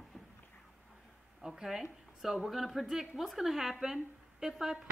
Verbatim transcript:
Okay, so we're going to predict what's going to happen if I